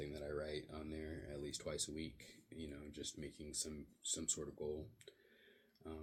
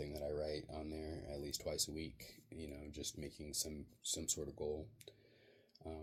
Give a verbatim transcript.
that I write on there at least twice a week, you know, just making some some sort of goal. Um,